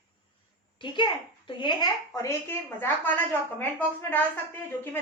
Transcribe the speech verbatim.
ठीक है, तो ये है। और एक मजाक वाला जो आप कमेंट बॉक्स में डाल सकते हैं, जो कि मैं